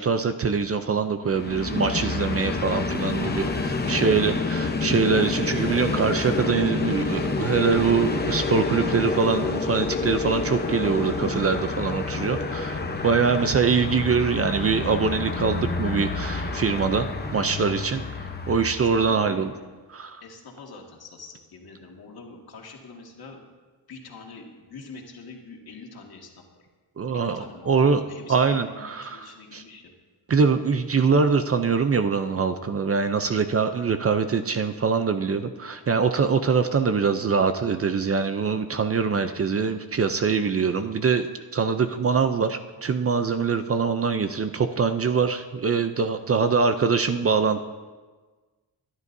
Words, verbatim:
Tutarsak televizyon falan da koyabiliriz. Maç izlemeye falan filan gibi şeyler, şeyler için. Çünkü biliyorum Karşıyaka'da hele bu spor kulüpleri falan, fanatikleri falan çok geliyor burada, kafelerde falan oturuyor. Bayağı mesela ilgi görür yani, bir abonelik aldık mı bir firmadan maçlar için. O işte oradan halloldu. Esnafa zaten satsak yemin ederim. Orada Karşıyaka'da mesela bir tane yüz metrede elli tane esnaf var. O aynen. Bir de yıllardır tanıyorum ya buranın halkını, yani nasıl reka rekabet edeceğimi falan da biliyorum. Yani o, ta o taraftan da biraz rahat ederiz yani, bunu tanıyorum herkesi, piyasayı biliyorum. Bir de tanıdık manav var, tüm malzemeleri falan ondan getireyim. Toptancı var, ee, daha, daha da arkadaşım bağlan